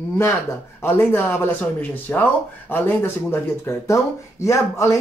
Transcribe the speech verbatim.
Nada. Além da avaliação emergencial, além da segunda via do cartão e a, além